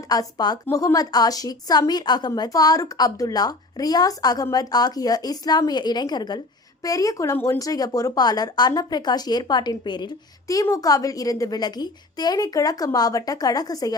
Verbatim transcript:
அஸ்பாக், முகமது ஆஷிக், சமீர் அகமது, ஃபாரூக் அப்துல்லா, ரியாஸ் அகமது ஆகிய இஸ்லாமிய இளைஞர்கள் பெரியகுளம் ஒன்றிய பொறுப்பாளர் அன்னப்பிரகாஷ் ஏற்பாட்டின் பேரில் திமுகவில் இருந்து விலகி தேனி கிழக்கு மாவட்ட கழக செயல்